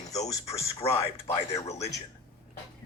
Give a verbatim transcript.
those prescribed by their religion.